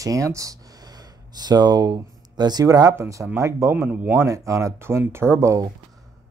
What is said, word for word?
chance. So let's see what happens. And Mike Bowman won it on a twin turbo